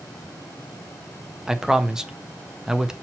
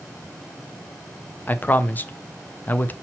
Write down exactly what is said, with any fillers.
I promised I would